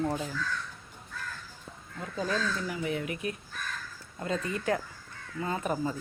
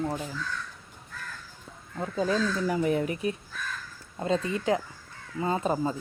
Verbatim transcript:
ഓടയാണ്. അവർക്ക് ഇലയൊന്നും തിന്നാൻ വയ്യ, അവർക്ക് അവരെ തീറ്റ മാത്രം മതി.